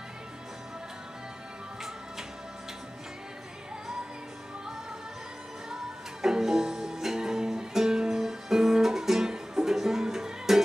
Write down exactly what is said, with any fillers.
(no speech)